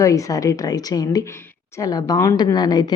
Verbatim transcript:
ఈసారి ట్రై చేయండి, చాలా బాగుంటుందని అయితే